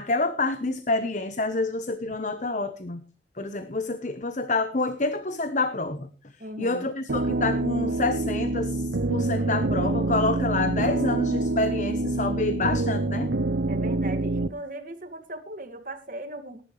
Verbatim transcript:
aquela parte de experiência, às vezes você tira uma nota ótima. Por exemplo, você você está com oitenta por cento da prova. Uhum. E outra pessoa que está com sessenta por cento da prova, coloca lá dez anos de experiência e sobe bastante, né? É verdade. Inclusive, isso aconteceu comigo. Eu passei no